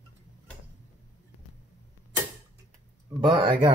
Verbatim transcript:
But I got